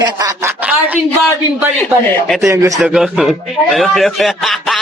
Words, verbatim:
Barbing, barbing, balik, balik. Ito yung gusto ko.